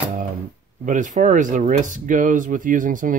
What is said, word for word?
Um, but as far as the risk goes with using something